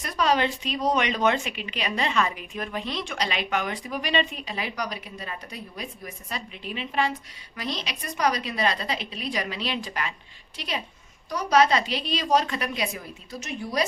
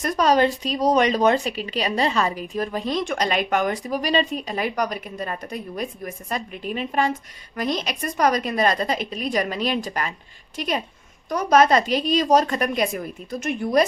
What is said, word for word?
Powers थी वो world war second के अंदर हार गई थी और वहीं जो अलाइड पावर्स थी वो विनर थी। अलाइड पावर के अंदर आता था US, USSR, Britain and France. वहीं एक्सिस पावर के अंदर आता था इटली, जर्मनी एंड जापान। ठीक है, तो बात आती है कि ये वॉर खत्म कैसे हुई थी। तो जो यूएस